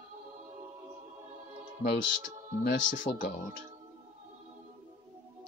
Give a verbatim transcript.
Most merciful God,